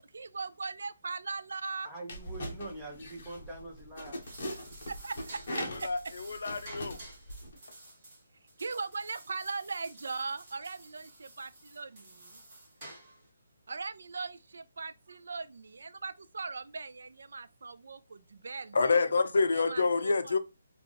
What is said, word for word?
kí gbogbo lè pa lọ́lọ́. Ariwo iná ni àbí kan dáná sí lára. Èwo la rí o. Kí gbogbo lè pa lọ́lọ́ ẹ jọ̀ọ́, ọ̀rẹ́ mi ló ń ṣe patí lónìí. Ọ̀rẹ́ mi ló ń ṣe patí lónìí. Ẹni tó bá tún sọ̀rọ̀ ńbẹ̀ yẹn ni ẹ máa sanwó kò jù bẹ́ẹ̀ lọ. Ọ̀rẹ́ tó ń béèrè ọjọ́ orí ẹ̀ tí ó